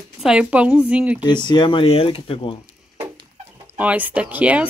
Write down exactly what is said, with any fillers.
Saiu pãozinho aqui. Esse é a Marielle que pegou. Ó, esse daqui é